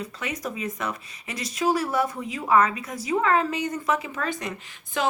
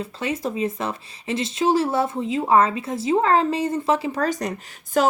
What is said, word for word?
placed over yourself and just truly love who you are, because you are an amazing fucking person. So